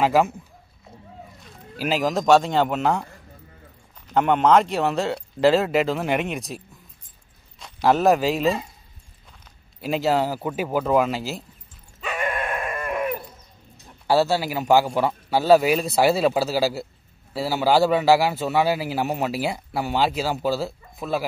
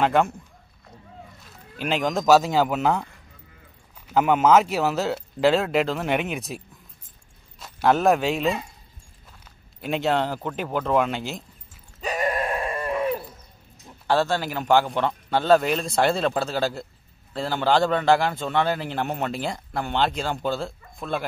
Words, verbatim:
வணக்கம். இன்றைக்கி வந்து பார்த்திங்க அப்படின்னா நம்ம மார்க்கெட் வந்து டெலிவரி டேட் வந்து நெருங்கிருச்சு. நல்ல வெயில். இன்றைக்கி குட்டி போட்டுருவான். இன்றைக்கி அதை தான் இன்றைக்கி நம்ம பார்க்க போகிறோம். நல்ல வெயிலுக்கு சகதியில் படுத்து கிடக்கு. இது நம்ம ராஜபாளையம் டாக்கான்னு சொன்னாலே நீங்கள் நம்ப மாட்டீங்க. நம்ம மார்க்கெட் தான் போகிறது ஃபுல்லாக.